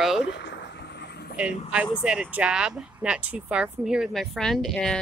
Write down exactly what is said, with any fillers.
road, and I was at a job not too far from here with my friend, and